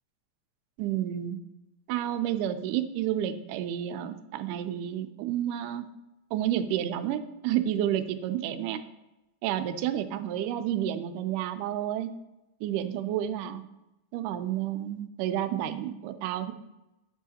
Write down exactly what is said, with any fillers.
Ừ. Tao bây giờ thì ít đi du lịch tại vì ờ, dạo này thì cũng ờ, không có nhiều tiền lắm ấy. Đi du lịch thì tốn kém mẹ. Thế là đợt trước thì tao mới ờ, đi biển ở gần nhà tao thôi. Đi biển cho vui mà. Chứ còn ờ, thời gian rảnh của tao